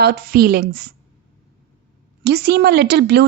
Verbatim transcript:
About feelings. You seem a little blue